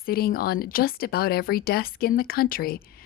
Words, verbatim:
sitting on just about every desk in the country,